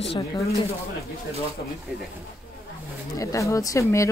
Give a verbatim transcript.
এটা হচ্ছে মেরুন।